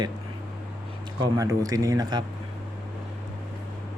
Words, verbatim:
ก็มาดูที่นี้นะครับ